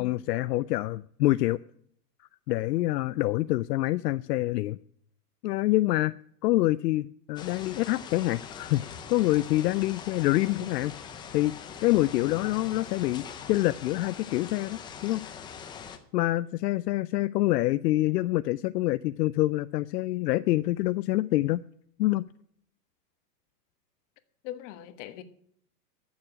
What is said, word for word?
Ông sẽ hỗ trợ mười triệu để uh, đổi từ xe máy sang xe điện. Uh, nhưng mà có người thì uh, đang đi ét hát chẳng hạn, có người thì đang đi xe Dream chẳng hạn, thì cái mười triệu đó nó nó sẽ bị chênh lệch giữa hai cái kiểu xe đó, đúng không? Mà xe xe xe công nghệ thì dân mà chạy xe công nghệ thì thường thường là toàn xe rẻ tiền thôi chứ đâu có xe mắc tiền đâu, đúng không? Đúng rồi, tại vì